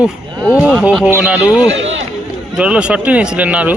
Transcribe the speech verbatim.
ও হো হো নাড়ু জোরালো শটটি নিয়েছিলেন নাড়ু।